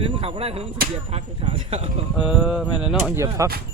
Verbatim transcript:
มันขับไม่ได้คือมันเหยียบพักขาเจ้าเออแม่นเนาะเหยียบพัก